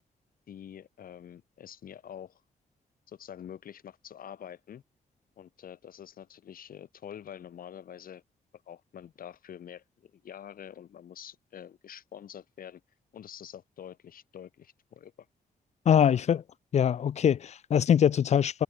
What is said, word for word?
die ähm, es mir auch sozusagen möglich macht zu arbeiten. Und äh, das ist natürlich äh, toll, weil normalerweise braucht man dafür mehrere Jahre und man muss äh, gesponsert werden. Und es ist auch deutlich, deutlich teurer. Ah, ich ver ja, okay. Das klingt ja total spannend.